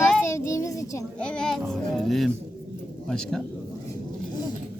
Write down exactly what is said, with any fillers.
Sevdiğimiz için. Evet. Aferin. Başka?